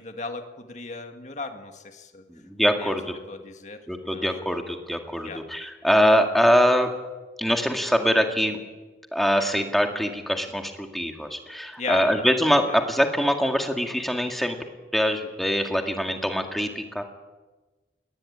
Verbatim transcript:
vida dela que poderia melhorar. Não sei se De compreendes o que eu acordo, estou a dizer. eu estou de acordo, de acordo. Yeah. Ah, ah, nós temos que saber aqui ah, aceitar críticas construtivas. Yeah, Ah, às yeah. vezes, uma, apesar que uma conversa difícil nem sempre é é relativamente a uma crítica,